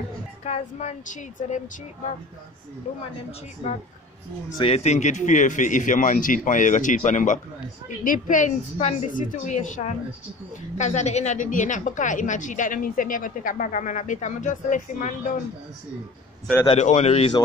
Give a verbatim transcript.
man cheats, so them cheat back. Woman them cheat back. So you think it's fair if, if your man cheat on you, you go cheat on him back? It depends on the situation. Because at the end of the day, not because he might cheat, that means that I go take a bag of man, I better I just left him and done. So that's the only reason